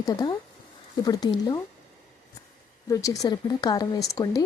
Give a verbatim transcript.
కదా. ఇప్పుడు దీనిలో రుచికి సరిపడా కారం వేసుకోండి.